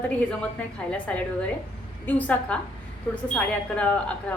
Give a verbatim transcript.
तरी हे जमत नाही खायला सॅलड वगैरे, दिवसा खा, थोडंसं साडे अकरा अकरा